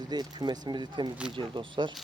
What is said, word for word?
Değil, kümesimizi temizleyeceğiz dostlar.